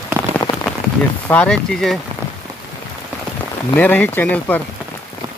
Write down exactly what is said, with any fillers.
ये सारे चीज़ें मेरे ही चैनल पर